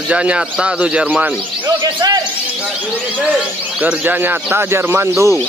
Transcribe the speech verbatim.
Kerja nyata tuh Jerman. Kerja nyata Jerman tuh.